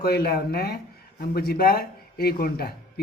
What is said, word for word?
कहला ना हमको जीवा ए कोनटा